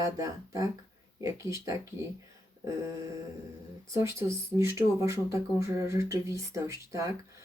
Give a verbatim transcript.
tak? Jakiś taki coś, co zniszczyło waszą taką rzeczywistość, tak?